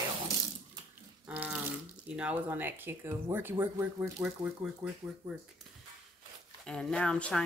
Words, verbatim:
Um, you know, I was on that kick of work, work, work, work, work, work, work, work, work, work. And now I'm trying